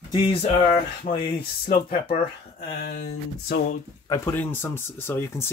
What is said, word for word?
These are my slug pepper, and so I put in some, so you can see